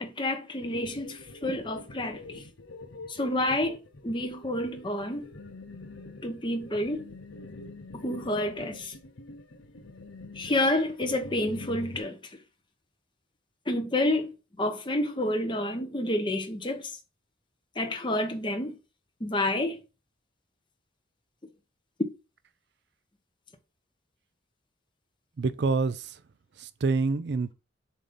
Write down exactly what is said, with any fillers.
attract relations full of clarity. So, why we hold on to people who hurt us? Here is a painful truth. People often hold on to relationships that hurt them. Why? Because staying in